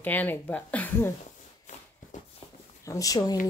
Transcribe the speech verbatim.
organic, but I'm showing you